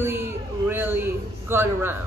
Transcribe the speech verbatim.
really, really gone around.